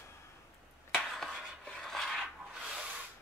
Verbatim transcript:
(no speech)